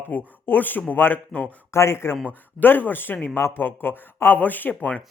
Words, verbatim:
ઉર્સ મુબારકનો કાર્યક્રમ દર વર્ષની માફક આ વર્ષે પણ